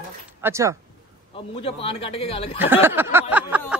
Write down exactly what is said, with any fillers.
अच्छा और मुंह जो पान काट के गल